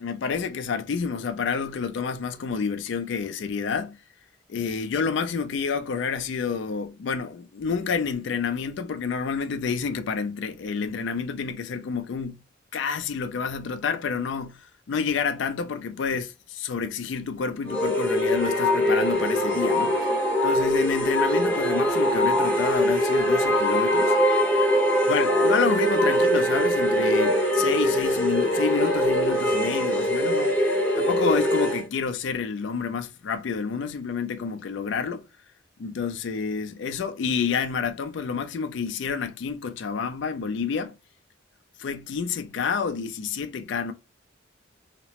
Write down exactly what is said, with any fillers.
Me parece que es hartísimo, o sea, para algo que lo tomas más como diversión que seriedad. Eh, yo lo máximo que he llegado a correr ha sido, bueno, nunca en entrenamiento, porque normalmente te dicen que para entre- el entrenamiento tiene que ser como que un casi lo que vas a trotar, pero no, no llegar a tanto porque puedes sobreexigir tu cuerpo y tu cuerpo en realidad lo estás preparando para ese día, ¿no? Entonces, en entrenamiento, pues lo máximo que habré trotado habrán sido doce kilómetros. Igual, igual a un ritmo tranquilo, ¿sabes? Entre seis seis minu- seis minutos, seis minutos y medio, más o menos, ¿no? Tampoco es como que quiero ser el hombre más rápido del mundo, simplemente como que lograrlo. Entonces, eso. Y ya en maratón, pues lo máximo que hicieron aquí en Cochabamba, en Bolivia, fue quince k o diecisiete k, ¿no?